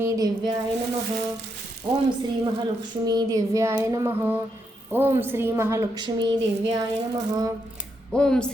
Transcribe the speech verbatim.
देव्याय नमः। ओम श्री महालक्ष्मी देव्याय नमः। ओम श्री महालक्ष्मी देव्याय नमः। ओम